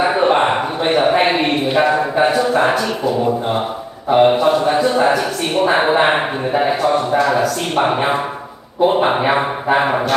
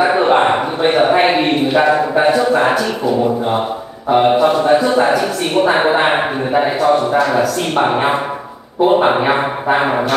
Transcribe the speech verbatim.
cơ bản nhưng bây giờ thay vì người ta cho chúng ta trước giá trị của một uh, uh, cho chúng ta trước giá trị sin cos tan cos tan thì người ta lại cho chúng ta là sin bằng nhau, cos bằng nhau, tan bằng nhau.